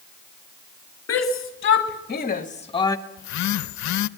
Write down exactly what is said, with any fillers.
Mister Penis, I...